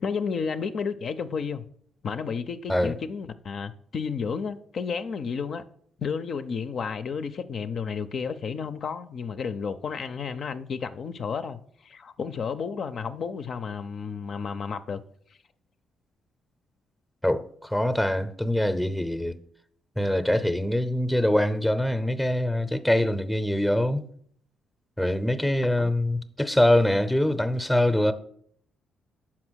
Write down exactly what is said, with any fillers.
Nó giống như anh biết mấy đứa trẻ trong Phi không, mà nó bị cái cái triệu Ừ. chứng mà à, suy dinh dưỡng á, cái dáng nó vậy luôn á, đưa nó vô bệnh viện hoài, đưa đi xét nghiệm đồ này đồ kia, bác sĩ nó không có, nhưng mà cái đường ruột của nó ăn á em, nó anh chỉ cần uống sữa thôi, uống sữa bú thôi, mà không bú thì sao mà mà mà, mà mập được. Ồ, khó ta, tính ra vậy thì hay là cải thiện cái chế độ ăn, cho nó ăn mấy cái ờ, trái cây đồ này kia nhiều vô, rồi mấy cái ờ, chất xơ nè, chủ yếu là tăng xơ được.